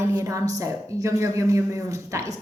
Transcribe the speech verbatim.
alien answer. Yum, yum, yum, yum, yum. That is